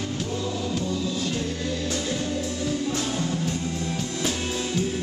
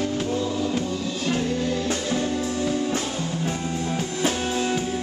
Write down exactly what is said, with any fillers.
(no speech)